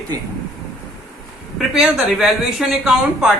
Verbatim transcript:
हैं। Prepare the revaluation account part